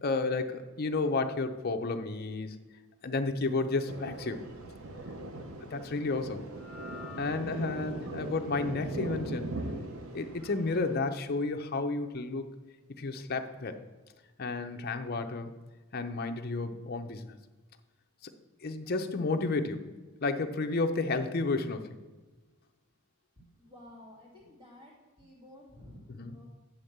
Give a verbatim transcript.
uh, like you know what your problem is, and then the keyboard just whacks you. That's really awesome. And uh, about my next invention, it, it's a mirror that show you how you look if you slept well and drank water and minded your own business. So it's just to motivate you, like a preview of the healthy version of you. Wow, I think that keyboard uh, Mhm.